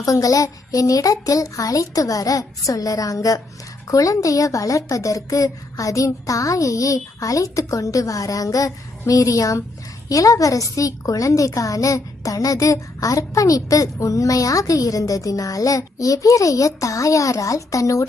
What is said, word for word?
அவங்கள என்னிடத்தில் அழைத்து வர சொல்லறாங்க. குழந்தைய வளர்ப்பதற்கு அதன் தாயையே அழைத்து கொண்டு வராங்க மிரியாம். இளவரசி குழந்தைக்கான தனது அர்ப்பணிப்பு உண்மையாக இருந்ததினால எபிரேய தாயாரால் தன்னோடு